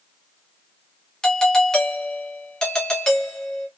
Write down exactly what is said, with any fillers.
(no speech)